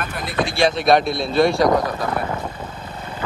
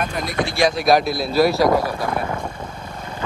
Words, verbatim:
નીકળી ગયા છે ગાડી લઈને, જોઈ શકો છો તમે.